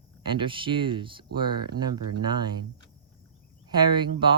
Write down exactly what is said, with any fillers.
and her shoes were number nine. Herringbone